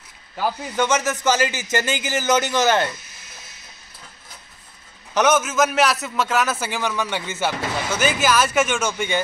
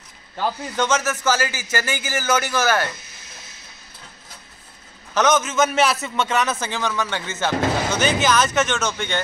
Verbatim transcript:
काफी जबरदस्त क्वालिटी, चेन्नई के लिए लोडिंग हो रहा है। हेलो एवरीवन, मैं आसिफ मकराना संगे मरमर नगरी से आपके साथ। तो देखिए आज का जो टॉपिक है